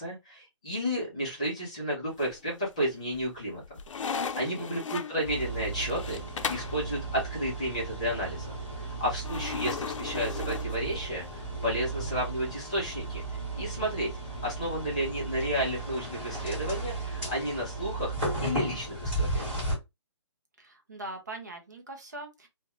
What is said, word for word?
или межправительственная группа экспертов по изменению климата. Они публикуют проверенные отчеты и используют открытые методы анализа. А в случае, если встречаются противоречия, полезно сравнивать источники и смотреть, основаны ли они на реальных научных исследованиях, а не на слухах или личных историях. Да, понятненько все.